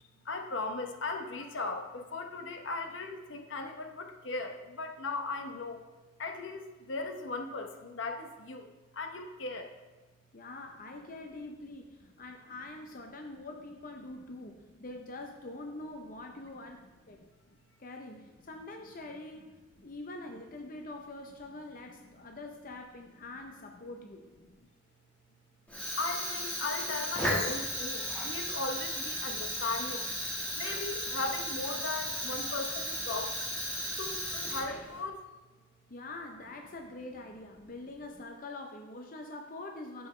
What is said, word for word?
I promise I'll reach out. Before today, I didn't think anyone would care, but now I know. At least there is one person that is you, and you care. Yeah, I care deeply, and I am certain more people do too. They just don't know what you are ca- carrying. Sometimes sharing even a little bit of your struggle lets others step in and support you. I think I'll tell my cousin too. He's always been understanding. Maybe having more than one person to talk to will help both. Yeah, that's a great idea. Building a circle of emotional support is one